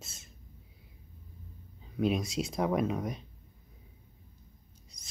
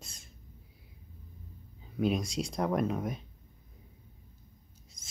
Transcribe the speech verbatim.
Miren, sí está bueno, ¿ve?